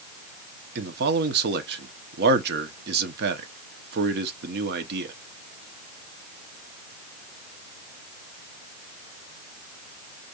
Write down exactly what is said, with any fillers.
In the following selection, larger is emphatic, for it is the new idea.